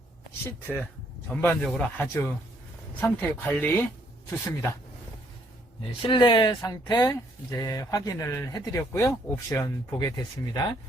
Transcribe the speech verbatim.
시트 전반적으로 아주 상태 관리 좋습니다. 네, 실내 상태 이제 확인을 해드렸고요. 옵션 보게 됐습니다.